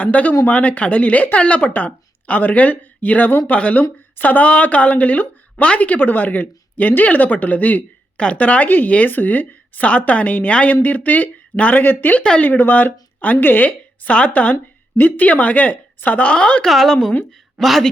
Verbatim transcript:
அந்தகமுமான கடலிலே தள்ளப்பட்டான். அவர்கள் இரவும் பகலும் சதா காலங்களிலும் வாதிக்கப்படுவார்கள் என்று எழுதப்பட்டுள்ளது. கர்த்தராகிய இயேசு சாத்தானை நியாயம் தீர்த்து நரகத்தில் தள்ளிவிடுவார். அங்கே சாத்தான் நித்தியமாக சதா காலமும் வாதி